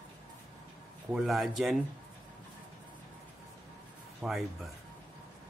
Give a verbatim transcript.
Collagen fibre.